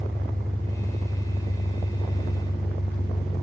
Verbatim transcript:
(no speech)